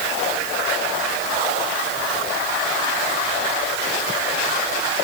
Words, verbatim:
(no speech)